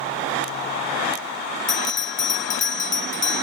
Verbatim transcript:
(no speech)